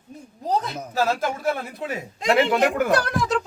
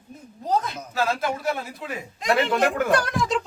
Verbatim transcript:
ನಾನಂತ ಹುಡುಗಲ್ಲ ನಿಂತ್ಕೊಳ್ಳಿ, ನಾನೇನ್ ತೊಂದರೆ ಕೊಡಲ್ಲ.